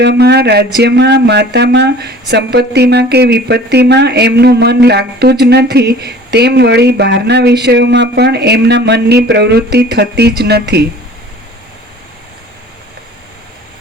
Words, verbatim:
માં, રાજ્યમાં, માતામાં, સંપત્તિમાં કે વિપત્તિમાં એમનું મન લાગતું જ નથી, તેમ વળી બહારના વિષયોમાં પણ એમના મનની પ્રવૃત્તિ થતી જ નથી.